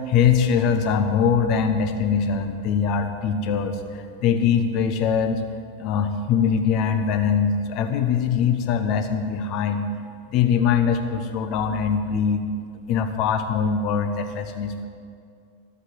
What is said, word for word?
Hill stations are more than destinations, they are teachers. They teach patience, uh, humility, and balance. So every visit leaves a lesson behind. They remind us to slow down and breathe. In a fast moving world, that lesson is